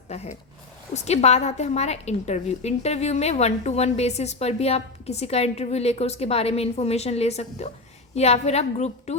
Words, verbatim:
सकता है। उसके बाद आता है हमारा इंटरव्यू। इंटरव्यू में वन टू वन बेसिस पर भी आप किसी का इंटरव्यू लेकर उसके बारे में इंफॉर्मेशन ले सकते हो, या फिर आप ग्रुप टू